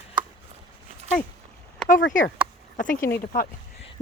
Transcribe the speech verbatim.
Hey, over here. I think you need to pot.